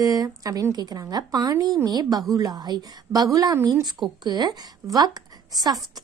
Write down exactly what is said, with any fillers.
அப்படின்னு கேக்குறாங்க. பானி மே பகுலாய். பகுலா மீன்ஸ் கொக்கு. வக் சஃப்த்